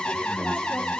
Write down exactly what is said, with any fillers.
Thank you.